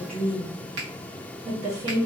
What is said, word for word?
dream. At the same